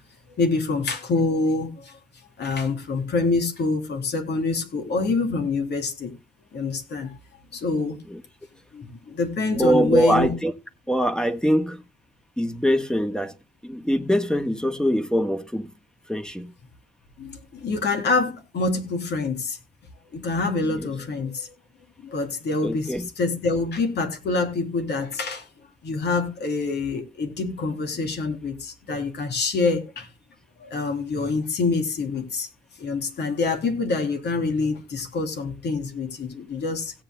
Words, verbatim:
maybe from school, um, from primary school, from secondary school, or even from university. You understand? So depends But on but I when. think but I think his best friend that a best friend is also a form of true friendship. You can have multiple friends. You can have a lot of Yes. friends, but there will be Okay. spec- there will be particular people that you have a, a deep conversation with, that you can share um, your intimacy with. You understand? There are people that you can't really discuss some things with. You, you just